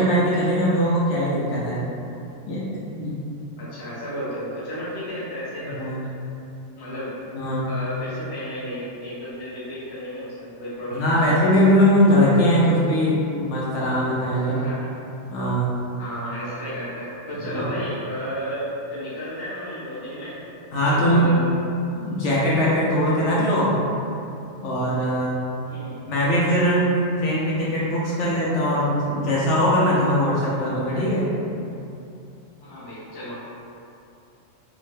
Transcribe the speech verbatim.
मेहंदी करने में हम लोगों को क्या ही दिक्कत है। ये अच्छा ऐसा बोलते हो, तो चलो ठीक है, ऐसे ही कर हाँ लेते हैं। मतलब हाँ अ, फिर से पहन लेंगे, एक एक दो दिन रिपीट कर लेंगे, उसमें कोई प्रॉब्लम हाँ, नहीं है। वैसे भी अपन लोग लड़के हैं, कुछ भी मस्त आराम से पहन ले। अच्छा। हाँ हाँ ऐसा ही करते हैं, तो चलो हाँ भाई अ, निकलते हैं हम दो दिन में। हाँ, तुम और जैकेट वैकेट तोड़ के रख लो। और अ, हम्म, मैं भी फिर ट्रेन की टिकट बुक्स कर लेता हूँ, और जैसा होगा मैं तुम्हें व्हाट्सएप कर दूंगा, ठीक है। हाँ भाई चलो।